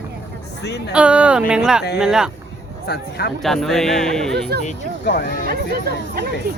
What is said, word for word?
เออแม่งละแม่งละจันเว้ย